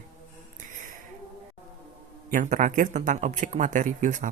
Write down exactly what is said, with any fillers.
Yang terakhir tentang objek materi filsafat.